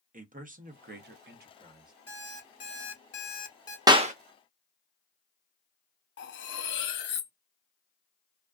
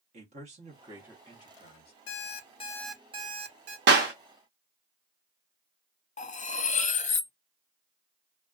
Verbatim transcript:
A person of greater enterprise.